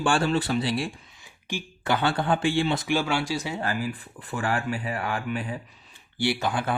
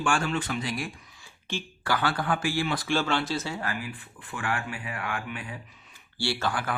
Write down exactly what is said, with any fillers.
बाद हम लोग समझेंगे कि कहाँ कहाँ पे ये मस्कुलर ब्रांचेस हैं, आई मीन फोरआर्म में है, आर्म में है, ये कहाँ कहाँ